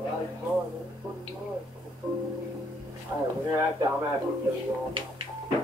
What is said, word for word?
Alright, we're gonna have to, I'm gonna have to get you on.